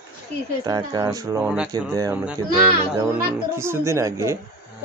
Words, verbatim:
টাকা আসলে অনেকে দেয় অনেকে দেয় না। যেমন কিছুদিন আগে